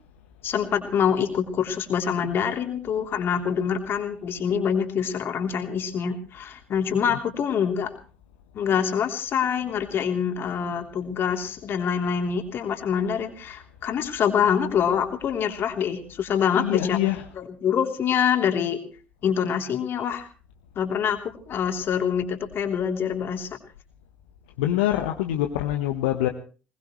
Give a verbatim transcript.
Sempat mau ikut kursus bahasa Mandarin tuh, karena aku denger kan di sini banyak user orang Chinese-nya. Nah, cuma aku tuh nggak nggak selesai ngerjain uh, tugas dan lain-lainnya itu yang bahasa Mandarin. Karena susah banget loh, aku tuh nyerah deh. Susah banget iya, baca iya. dari hurufnya, dari intonasinya. Wah, nggak pernah aku uh, serumit itu kayak belajar bahasa. Bener, aku juga pernah nyoba belajar